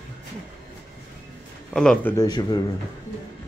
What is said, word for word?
I love the deja vu room.